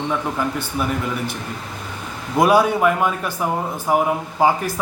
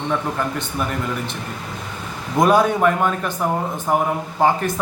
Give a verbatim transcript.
ఉన్నట్లు కనిపిస్తుందని వెల్లడించింది. బొలారి వైమానిక స్థావరం పాకిస్తాన్